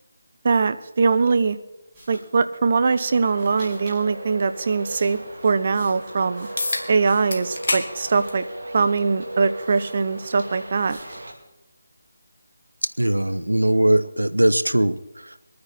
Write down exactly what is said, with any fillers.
that the only, like, what, from what I've seen online, the only thing that seems safe for now from A I is like stuff like plumbing, electrician, stuff like that. Yeah, you know what? That, that's true.